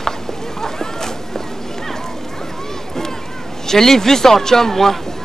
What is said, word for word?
Je l'ai vu, son chum, moi.